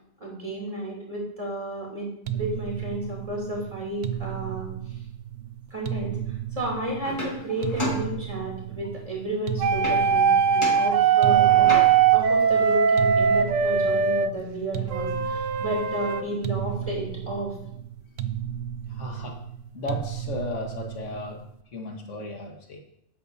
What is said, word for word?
a game night with uh, with, with my friends across the five uh, contents. So I had to create a new chat with everyone's local time, and half uh, half, half of the group can end up uh, joining at the weird house, but uh, we laughed it off. Haha, that's uh, such a human story, I would say.